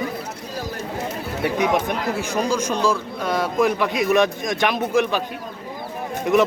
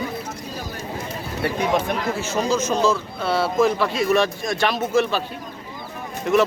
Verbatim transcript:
দেখতেই পাচ্ছেন খুবই সুন্দর সুন্দর কোয়েল পাখি, এগুলা জাম্বু কোয়েল পাখি, এগুলো